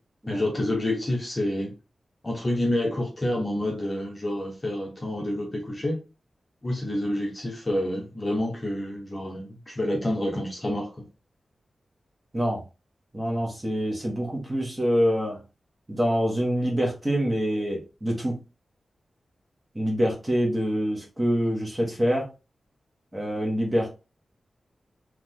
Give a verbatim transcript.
Mais genre, tes objectifs, c'est entre guillemets à court terme, en mode euh, genre faire tant au développé couché, ou c'est des objectifs euh, vraiment que genre tu vas l'atteindre quand tu seras mort, quoi. Non, non, non, c'est, c'est beaucoup plus euh, dans une liberté, mais de tout. Une liberté de ce que je souhaite faire, euh, une liberté